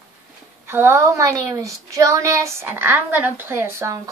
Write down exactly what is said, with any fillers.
Hello, my name is Jonas, and I'm going to play a song